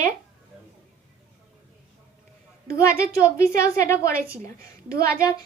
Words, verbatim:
দু হাজার চব্বিশেও সেটা করেছিলাম। দু হাজার